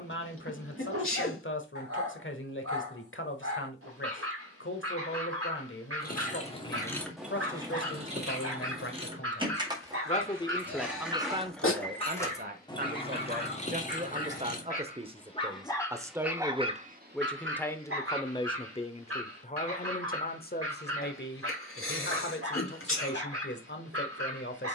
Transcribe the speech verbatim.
A man in prison had such a strong thirst for intoxicating liquors that he cut off his hand at the wrist, called for a bowl of brandy in order to stop the bleeding, thrust his wrist into the bowl and then drank the contents. Therefore the intellect understands the world and its act and its object just as it understands other species of things, as stone or wood, which are contained in the common notion of being in truth. However eminent a man's services may be, if he has habits of intoxication, he is unfit for any office